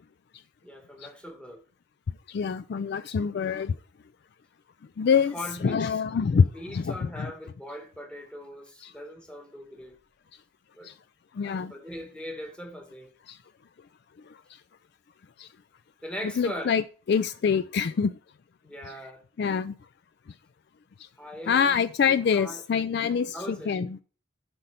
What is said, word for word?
Yeah, from Luxembourg. Yeah, from Luxembourg. This, Hot beans. uh, Beans on ham with boiled potatoes doesn't sound too great, but yeah, yeah, but they, they themselves are saying. The it next looks one, like a steak. yeah, Yeah. Ah, I Hayanese tried this. Hainanese how is it? chicken.